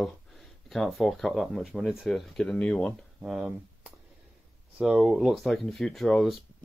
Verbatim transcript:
You can't fork out that much money to get a new one. Um, so it looks like in the future I'll just